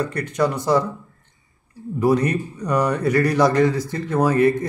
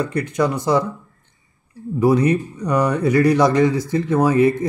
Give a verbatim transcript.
किटच्या नुसार दोन्ही L E D लागलेले दिसतील किंवा एक